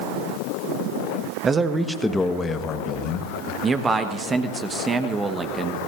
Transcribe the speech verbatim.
As I reached the doorway of our building, nearby descendants of Samuel Lincoln